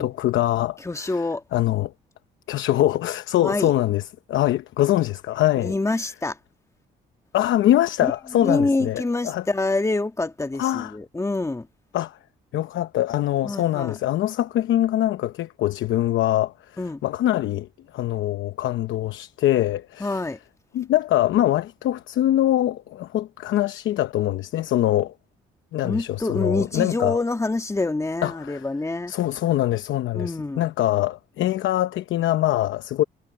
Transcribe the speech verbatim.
督が、巨匠、あの、巨匠、そう、はい、そうなんです。あ、ご存知ですか？はい。見ました。あ、見ました。そうなんです見に行きね。ましあ、た。あれ、良かったです。あ、うん。あ、よかった。あの、はいはい。そうなんです。あの作品がなんか結構自分は、うん。まあ、かなり、あの、感動して、はい。なんか、まあ、割と普通のほ話だと思うんですね。その、なんでしょう、ほんと、うんその、日何か、常の話だよね、あ、あれはね。そう、そうなんです、そうなんです。なうん。んか、映画的な、まあ、すごい